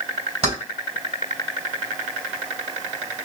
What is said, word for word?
(no speech)